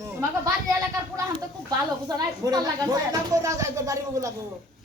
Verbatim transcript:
তোমাকে বাড়ির এলাকার পোলা হাতে খুব ভালো বুঝা নাই ফুল লাগানো বড় নাম্বার রাজাই তো বাড়ি বগুলা গো